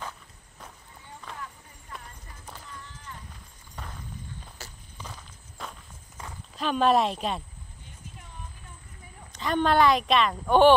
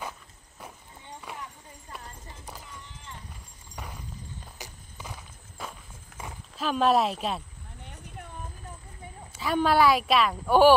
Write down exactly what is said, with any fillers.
ค่ะผู้โดยสารเชิญค่ะทำอะไรกันทำอะไรกันโอ้